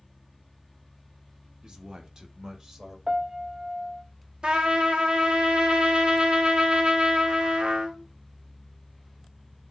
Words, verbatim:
His wife took much sorrow.